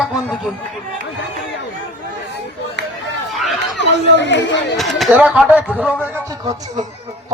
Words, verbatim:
কোন দিকে এরা কাটায় ঘুরে গেছে করছে